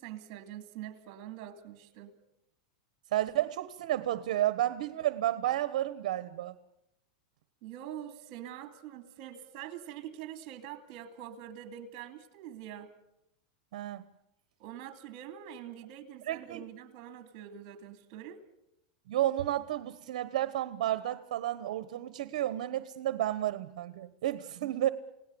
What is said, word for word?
Sanki Sercan snap falan da atmıştı. Sercan çok sinep atıyor ya. Ben bilmiyorum. Ben bayağı varım galiba. Yo, seni atmadı. Sen, sadece seni bir kere şeyde attı ya, kuaförde denk gelmiştiniz ya. Ha. Onu hatırlıyorum ama M D'deydin. Sen de Sürekli M D'den falan atıyordun zaten story. yo onun attığı bu sinepler falan bardak falan ortamı çekiyor. Onların hepsinde ben varım kanka. Hepsinde.